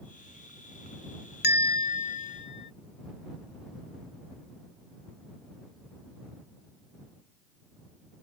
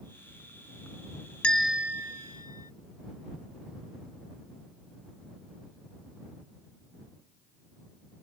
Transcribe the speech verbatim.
(no speech)